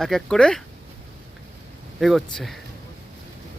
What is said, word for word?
এক এক করে এগোচ্ছে।